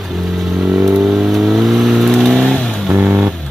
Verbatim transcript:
(no speech)